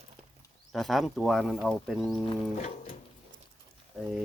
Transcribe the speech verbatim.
ถ้าสามตัวนั้นเอาเป็น